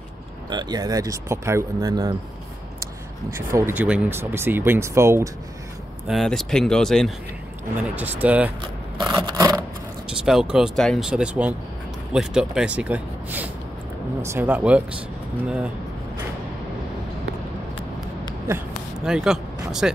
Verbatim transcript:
uh, yeah, they just pop out, and then um, once you've folded your wings, obviously your wings fold, uh, this pin goes in, and then it just uh, just velcros down, so this won't lift up basically. And that's how that works. And uh, yeah, there you go, that's it.